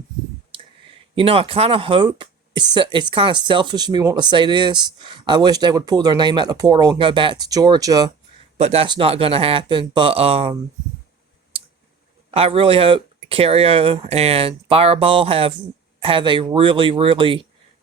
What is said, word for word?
You know, I kind of hope, it's, it's kind of selfish of me wanting to say this, I wish they would pull their name out the portal and go back to Georgia, but that's not going to happen. But um, I really hope Cario and Fireball have have a really, really